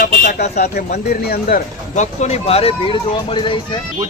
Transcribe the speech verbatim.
પતાકા સાથે મંદિરની અંદર ભક્તોની ભારે ભીડ જોવા મળી રહી છે।